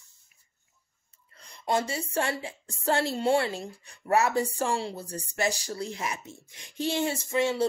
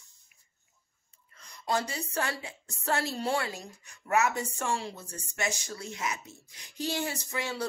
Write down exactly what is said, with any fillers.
On this Sunday, sunny morning, Robin's song was especially happy. He and his friend Little